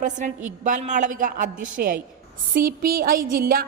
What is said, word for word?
President Iqbal Malavika അധ്യക്ഷയായി. C P I ജില്ലാ